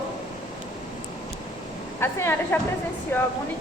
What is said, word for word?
A senhora já presenciou algum